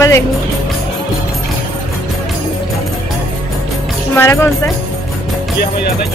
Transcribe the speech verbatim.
देखो तुम्हारा कौन सा है? ये हमें याद है।